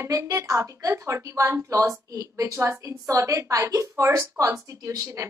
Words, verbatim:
amended Article thirty-one Clause A, which was inserted by the first Constitution